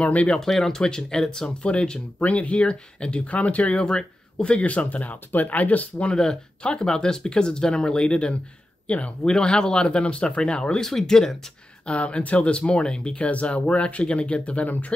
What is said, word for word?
Or maybe I'll play it on Twitch and edit some footage and bring it here and do commentary over it. We'll figure something out. But I just wanted to talk about this because it's Venom related, and, you know, we don't have a lot of Venom stuff right now, or at least we didn't um, until this morning, because uh, we're actually going to get the Venom trailer